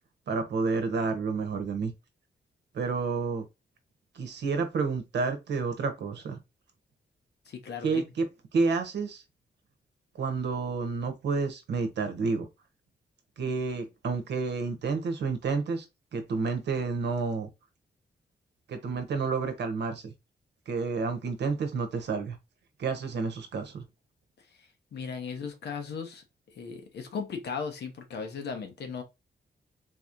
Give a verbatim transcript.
para poder dar lo mejor de mí. Pero quisiera preguntarte otra cosa. Sí, claro, ¿Qué, dime. qué, qué haces cuando no puedes meditar? Digo, que aunque intentes o intentes, que tu mente no, que tu mente no logre calmarse, que aunque intentes no te salga. ¿Qué haces en esos casos? Mira, en esos casos eh, es complicado, sí, porque a veces la mente no,